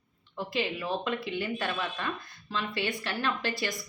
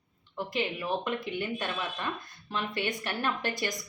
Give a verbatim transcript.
okay, లోపలికి వెళ్ళిన తర్వాత మన ఫేస్కి అన్నీ అప్లై చేసుకో